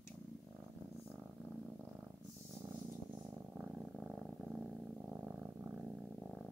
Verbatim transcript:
(no speech)